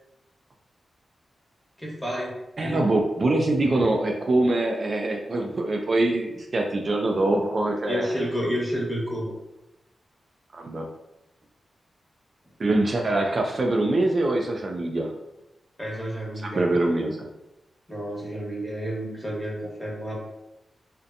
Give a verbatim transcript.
Eh, vabbè, oppure se dicono è come e poi, e poi schiatti il giorno dopo, Io cioè, scelgo, io scelgo il come. vabbè. Rinunciare al caffè per un mese o ai social media? Eh, social media. Sempre per un mese. No, social media, io bisogna il caffè, guarda.